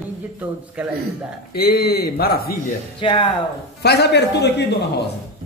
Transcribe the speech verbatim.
De todos que ela ajudar. E maravilha. Tchau. Faz a abertura aqui, dona Rosa.